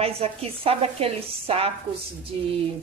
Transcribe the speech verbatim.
Mas aqui, sabe aqueles sacos de